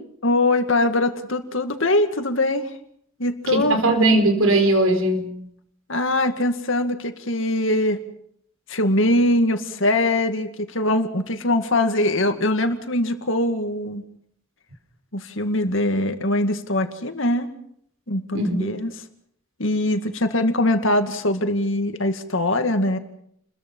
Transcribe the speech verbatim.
Oi, Bárbara, tudo, tudo bem? Tudo bem? E O que que tá tu? fazendo por aí hoje? Ai, pensando o que que filminho, série, o que que vão, o que que vão fazer? Eu, eu lembro que tu me indicou o, o filme de Eu Ainda Estou Aqui, né? Em Uhum. português. E tu tinha até me comentado sobre a história, né?